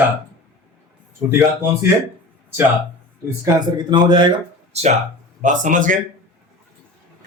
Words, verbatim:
चार, छोटी घात कौन सी है? चार, तो इसका आंसर कितना हो जाएगा? चार। बात समझ गए?